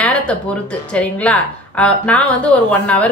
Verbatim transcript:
நேரத்தை பொறுத்து சரிங்களா நான் வந்து ஒரு ஒன் ஹவர்